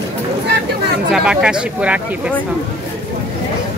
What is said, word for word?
Uns abacaxi por aqui, pessoal.